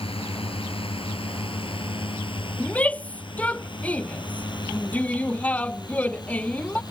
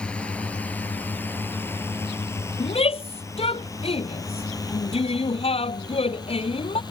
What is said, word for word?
Mister Penis, do you have good aim?